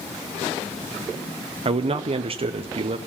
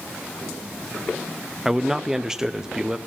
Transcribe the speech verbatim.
I would not be understood as belittling